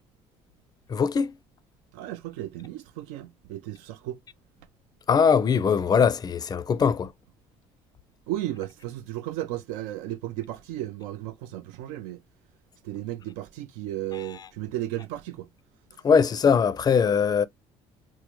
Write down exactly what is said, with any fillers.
Wauquiez? Ouais, je crois qu'il a été ministre, Fauquier, hein. Il était sous Sarko. Ah oui, ouais, voilà, c'est c'est un copain, quoi. Oui, bah, de toute façon, c'est toujours comme ça. Quand c'était à à l'époque des partis, euh, bon, avec Macron, ça a un peu changé, mais c'était les mecs des partis qui. Euh, tu mettais les gars du parti, quoi. Ouais, c'est ça. Après, euh,